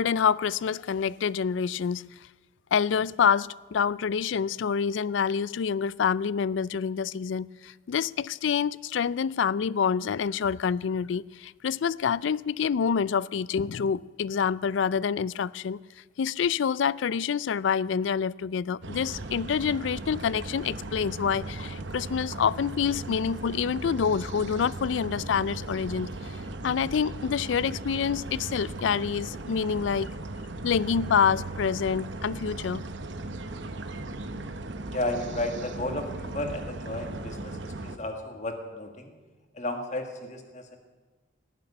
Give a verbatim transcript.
and how Christmas connected generations. Elders passed down traditions, stories, and values to younger family members during the season. This exchange strengthened family bonds and ensured continuity. Christmas gatherings became moments of teaching through example rather than instruction. History shows that traditions survive when they are left together. This intergenerational connection explains why Christmas often feels meaningful even to those who do not fully understand its origins. And I think the shared experience itself carries meaning like linking past, present, and future. Yeah, you're right. The role of humor and the joy in Christmas history is also worth noting. Alongside seriousness and